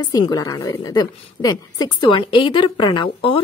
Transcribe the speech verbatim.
Singular ആണ് വരുന്നത്. Then sixth one either Pranav or